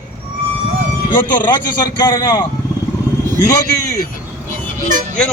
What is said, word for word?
ಇವತ್ತು ರಾಜ್ಯ ಸರ್ಕಾರನ ವಿರೋಧಿ ಏನು